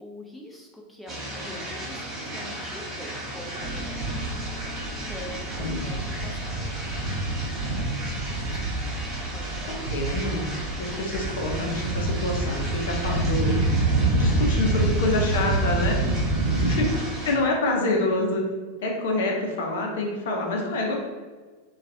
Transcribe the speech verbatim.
O risco que é um que o risco que é um tipo ou é qualidade passada. Ok, não sei se coloca na situação, você está falando, discutindo sobre coisa chata, né? Porque não é prazeroso, é correto falar, tem que falar, mas não é